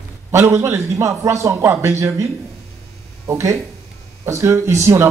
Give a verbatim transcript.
Malheureusement, les équipements à froid sont encore à Benjerville. Ok? Parce que ici, on a